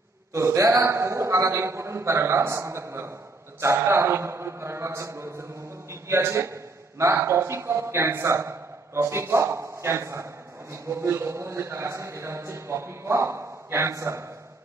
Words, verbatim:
So there are four unimportant paragraphs আমাদের পড়া। তো চারটা unimportant paragraph আছে ক্লোজের মধ্যে কি কি আছে না topic of cancer, topic of cancer এই বইয়ের উপরে যেটা আছে এটা হচ্ছে টপিক অফ ক্যান্সার।